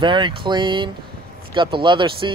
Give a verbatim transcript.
Very clean. It's got the leather seat.